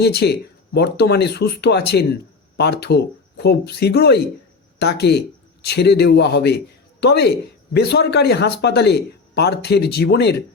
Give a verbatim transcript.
জানিয়েছে বর্তমানে সুস্থ আছেন পার্থ, খুব শীঘ্রই তাকে ছেড়ে দেওয়া হবে। তবে বেসরকারি হাসপাতালে পার্থের জীবনের